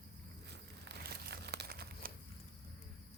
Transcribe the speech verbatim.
(no speech)